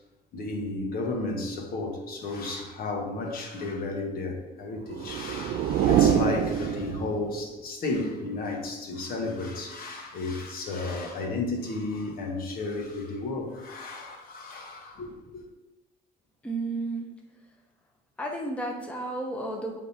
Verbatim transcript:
The government's support shows how much they value their heritage. It's like the whole state unites to celebrate its uh, identity and share it with the world. Mm, I think that's how uh, the